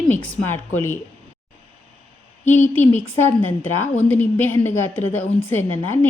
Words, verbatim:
Mix ಮಾಡ್ಕೊಳ್ಳಿ. ಈ ರೀತಿ ಮಿಕ್ಸ್ ಆದ ನಂತರ ಒಂದು ನಿಂಬೆಹಣ್ಣು ಗಾತ್ರದ ಹುಣಸೆಹಣ್ಣನ್ನು